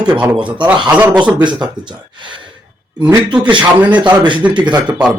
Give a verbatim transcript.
কে ভালোবাসে, তারা হাজার বছর বেঁচে থাকতে চায়। মৃত্যুকে সামনে নিয়ে তারা বেশি দিন টিকে থাকতে পারবে।